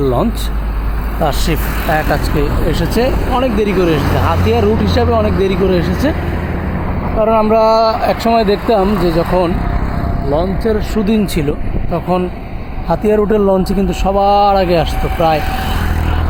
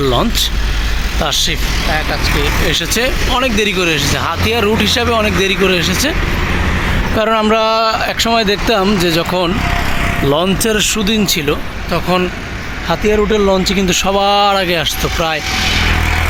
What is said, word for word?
Launch Tashrif এক আজকে এসেছে, অনেক দেরি করে এসেছে। হাতিয়া রুট হিসাবে অনেক দেরি করে এসেছে, কারণ আমরা একসময় দেখতাম যে যখন লঞ্চের সুদিন ছিল তখন হাতিয়া রুটের লঞ্চে কিন্তু সবার আগে আসতো, প্রায়